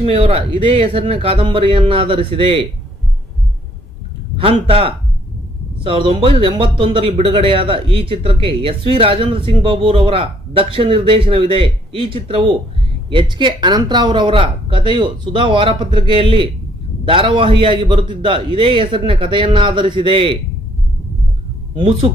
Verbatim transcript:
ಅವರ ಇದೇ ಹೆಸರಿನ ಕಾದಂಬರಿಯನ್ನಾಧರಿಸಿದೆ. ಹಂತ ಸಾವಿರದ ಒಂಬೈನೂರ ಎಂಬತ್ತೊಂದರಲ್ಲಿ ಬಿಡುಗಡೆಯಾದ ಈ ಚಿತ್ರಕ್ಕೆ ಎಸ್ ವಿ ರಾಜೇಂದ್ರ ಸಿಂಗ್ ಬಾಬುರವರ ದಕ್ಷ ನಿರ್ದೇಶನವಿದೆ. ಈ ಚಿತ್ರವು ಎಚ್ ಕೆ ಅನಂತರಾವ್ ರವರ ಕಥೆಯು ಸುಧಾ ವಾರಪತ್ರಿಕೆಯಲ್ಲಿ ಧಾರಾವಾಹಿಯಾಗಿ ಬರುತ್ತಿದ್ದ ಇದೇ ಹೆಸರಿನ ಕಥೆಯನ್ನಾಧರಿಸಿದೆ. ಮುಸುಕು